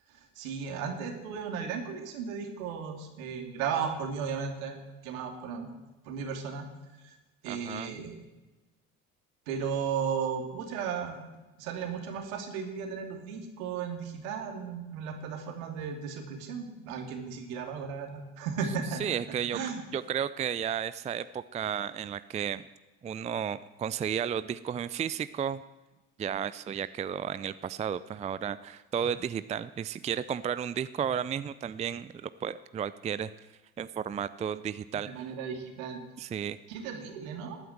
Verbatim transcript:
Sí, antes tuve una gran colección de discos eh, grabados por mí, obviamente, quemados por, por mi persona. Ajá. Eh, pero, mucha, sale mucho más fácil hoy día tener los discos en digital, en las plataformas de, de suscripción. Aunque ni siquiera pago, la verdad. Sí, es que yo, yo creo que ya esa época en la que uno conseguía los discos en físico, ya eso ya quedó en el pasado, pues ahora todo es digital. Y si quieres comprar un disco ahora mismo, también lo puedes, lo adquieres en formato De digital. manera digital. Sí. Qué terrible, ¿no?